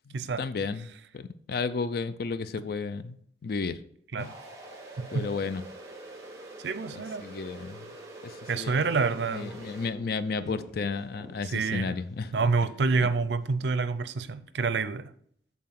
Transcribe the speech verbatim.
quizá, También, bueno, algo que, con lo que se puede vivir. claro. Pero bueno, Sí, pues así era. que ese Eso sería era la como verdad. mi, mi- mi- mi- mi aporte a, a- a ese Sí. escenario. No, me gustó, llegamos a un buen punto de la conversación, que era la idea.